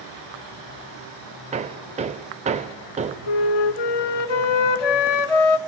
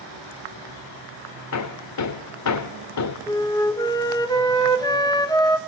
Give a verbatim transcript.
(no speech)